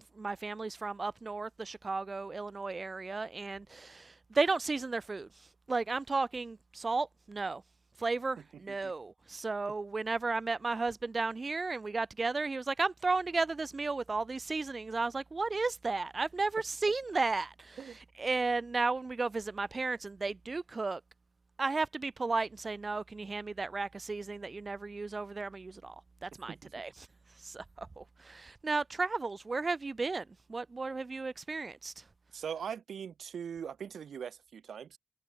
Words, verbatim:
my family's from up north, the Chicago, Illinois area, and they don't season their food. Like, I'm talking salt, no. Flavor, no. So whenever I met my husband down here and we got together, he was like, I'm throwing together this meal with all these seasonings. I was like, what is that? I've never seen that. And now when we go visit my parents and they do cook, I have to be polite and say, no, can you hand me that rack of seasoning that you never use over there? I'm going to use it all. That's mine today. So now travels, where have you been? What what have you experienced? So I've been to I've been to the U S a few times.